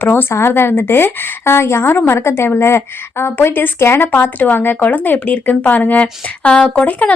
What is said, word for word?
அப்புறம் சாரதா இருந்துட்டு யாரும் மறக்க தேவையில்ல, போயிட்டு ஸ்கேனை பார்த்துட்டு வாங்க, குழந்தை எப்படி இருக்குன்னு பாருங்க, கொடைக்கானல்